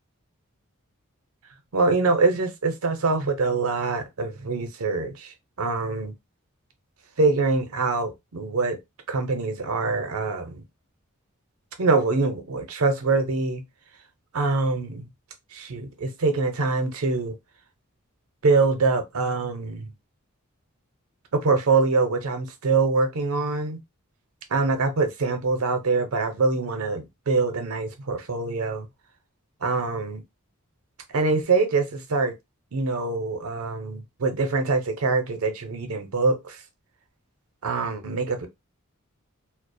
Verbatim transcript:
Well, you know, it's just it starts off with a lot of research, um, figuring out what companies are, um, you know, you know, what trustworthy. Um, shoot, it's taking the time to build up um a portfolio, which I'm still working on. Um, like I put samples out there, but I really want to build a nice portfolio. Um, and they say just to start, you know, um, with different types of characters that you read in books, um, make up